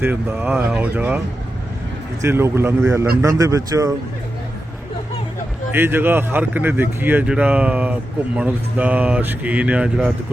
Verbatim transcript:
ਤੇ ਹੁੰਦਾ ਆ ਉਹ ਜਗ੍ਹਾ ਜਿੱਥੇ ਲੋਕ ਲੰਘਦੇ ਆ। ਲੰਡਨ ਦੇ ਵਿੱਚ ਇਹ ਜਗ੍ਹਾ ਹਰ ਇੱਕ ਨੇ ਦੇਖੀ ਹੈ ਜਿਹੜਾ ਘੁੰਮਣ ਦਾ ਸ਼ੌਕੀਨ ਆ, ਜਿਹੜਾ